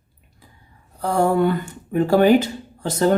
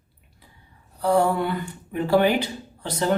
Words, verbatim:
Um, we'll come eight or seven.